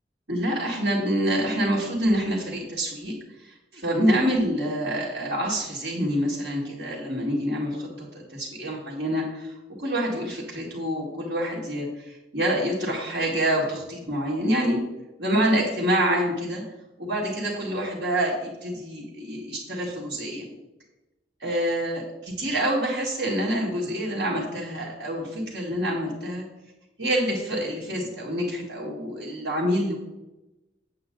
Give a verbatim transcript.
لأ، إحنا بن إحنا المفروض إن إحنا فريق تسويق، فبنعمل آآ عَصْف ذهني مثلًا كده لمّا نيجي نعمل خطة ت تسويقية معيّنة، وكل واحد يقول فكرته، وكل واحد ي ي يطرح حاجة وتخطيط معيّن، يعني بمعنى اجتماع عام كده، وبعد كده كل واحد بقى يبتدي ي يشتغل في جزئية. آآ كتير أوي باحس إن أنا الجزئية اللي أنا عملتها أو الفكرة اللي أنا عملتها هي اللي ف اللي فازت أو نجحت أو العميل